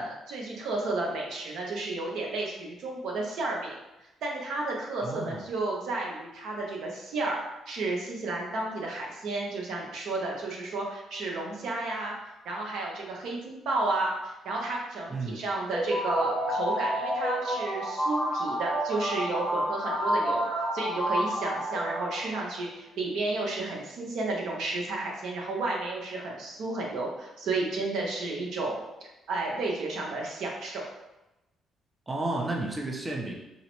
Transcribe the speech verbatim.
呃，最具特色的美食呢，就是有点类似于中国的馅儿饼，但是它的特色呢，哦，就在于它的这个馅儿是新西兰当地的海鲜，就像你说的，就是说是龙虾呀，然后还有这个黑金鲍啊，然后它整体嗯，上的这个口感，因为它是酥皮的，就是有混合很多的油，所以你就可以想象，然后吃上去里边又是很新鲜的这种食材海鲜，然后外面又是很酥很油，所以真的是一种哎味觉上的享受。哦，那你这个馅饼